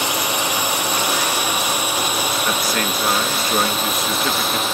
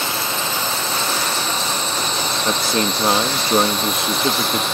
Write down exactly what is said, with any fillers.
At the same time, drawing the certificate